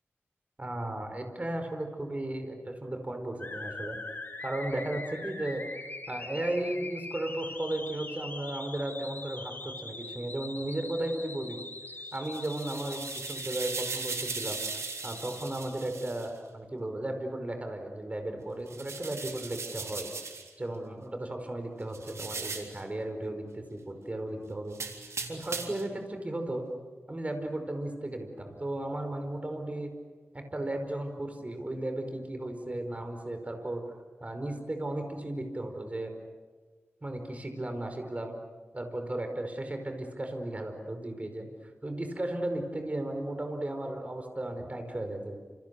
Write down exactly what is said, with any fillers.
আ এটা আসলে খুবই একটা সুন্দর পয়েন্ট বলছো তুমি আসলে। কারণ দেখা যাচ্ছে কি যে আ এআই ইউজ করার পর ফলে কি হচ্ছে আমরা আমাদের আর তেমন করে ভাবতে হচ্ছে না কিছু নিয়ে। যেমন নিজের কথাই যদি বলি, আমি যেমন আমার বিশ্ববিদ্যালয়ে প্রথম বর্ষে ছিলাম, আ তখন আমাদের একটা মানে কি বলবো ল্যাব রিপোর্ট লেখা লাগে যে ল্যাবের পরে ধর একটা ল্যাব রিপোর্ট লিখতে হয়। যেমন ওটা তো সবসময় লিখতে হচ্ছে, তোমার এই যে থার্ড ইয়ারে উঠেও লিখতেছি, ফোর্থ ইয়ারেও লিখতে হবে। ফার্স্ট ইয়ারের ক্ষেত্রে কি হতো, আমি ল্যাব রিপোর্টটা নিজ থেকে লিখতাম। তো আমার মানে মোটামুটি একটা ল্যাব যখন করছি, ওই ল্যাবে কি কি হয়েছে না হয়েছে, তারপর আহ, নিজ থেকে অনেক কিছুই লিখতে হতো যে মানে কি শিখলাম না শিখলাম। তারপর ধর একটা শেষে একটা ডিসকাশন লেখা লাগতো দুই পেজে। তো ওই ডিসকাশনটা লিখতে গিয়ে মানে মোটামুটি আমার অবস্থা মানে টাইট হয়ে গেছে।